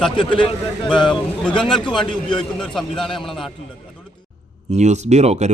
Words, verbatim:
സത്യത്തിൽ മൃഗങ്ങൾക്ക് വേണ്ടി ഉപയോഗിക്കുന്ന ഒരു സംവിധാനം നമ്മുടെ നാട്ടിലുള്ളത്. News bureau.